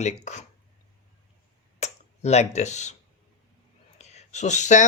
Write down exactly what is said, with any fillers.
click like this. So Sam